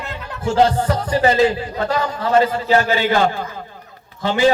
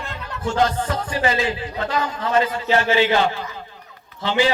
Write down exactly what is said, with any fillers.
खुदा सबसे पहले पता हमारे साथ क्या करेगा, हमें